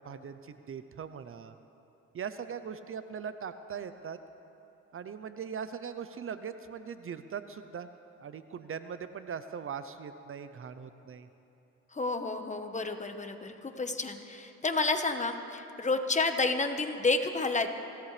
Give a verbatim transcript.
भाज्यांची देठं म्हणा, या सगळ्या गोष्टी आपल्याला टाकता येतात आणि म्हणजे या सगळ्या गोष्टी लगेच म्हणजे जिरतात सुद्धा आणि कुंड्यांमध्ये पण जास्त वास येत नाही, घाण होत नाही. हो, हो, हो. बरोबर, बरोबर. खूपच छान. तर मला सांगा, रोजच्या दैनंदिन देखभालात